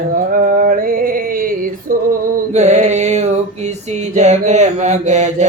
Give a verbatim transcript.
वाले सो गए किसी जगह में गए।